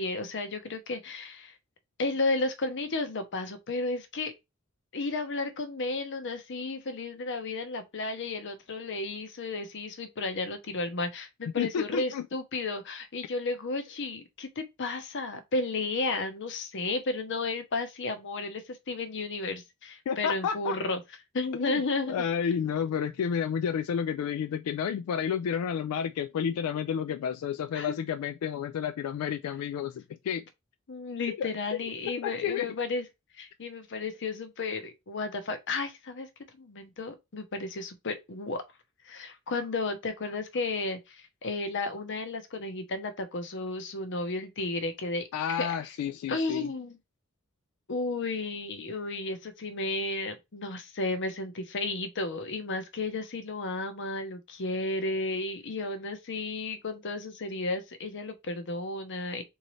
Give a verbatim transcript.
Y, o sea, yo creo que eh, lo de los colmillos lo paso, pero es que ir a hablar con Melon así, feliz de la vida en la playa y el otro le hizo y deshizo y por allá lo tiró al mar, me pareció re estúpido. Y yo le digo, oye, ¿qué te pasa? Pelea, no sé, pero no, él paz y amor, él es Steven Universe, pero en furro. Ay, no, pero es que me da mucha risa lo que tú dijiste, que no, y por ahí lo tiraron al mar, que fue literalmente lo que pasó. Eso fue básicamente el momento de Latinoamérica, amigos. Es que, Literal, y, y nada me, que y me ver. parece, y me pareció súper what the fuck. Ay, ¿sabes qué otro momento me pareció súper what? Cuando, ¿te acuerdas que eh, la, una de las conejitas la atacó su, su novio el tigre? Que de ¿qué? Ah, sí, sí, sí. Uy, uy, eso sí me, no sé, me sentí feíto. Y más que ella sí lo ama, lo quiere, y, y aún así, con todas sus heridas, ella lo perdona.